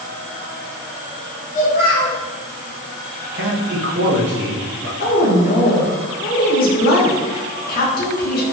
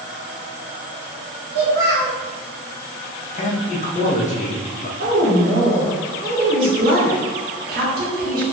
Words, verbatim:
Can equality... Oh no, my name is Blood. Captain Peter...